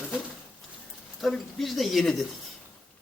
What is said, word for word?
Tabii biz de yeni dedik.